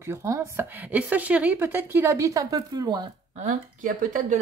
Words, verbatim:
l'occurrence. Et ce chéri, peut-être qu'il habite un peu plus loin, hein, qui a peut-être de